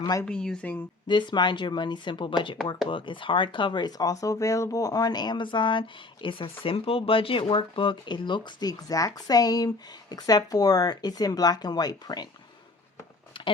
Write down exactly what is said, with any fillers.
I might be using this Mind Your Money Simple Budget Workbook. It's hardcover. It's also available on Amazon. It's a simple budget workbook. It looks the exact same except for it's in black and white print.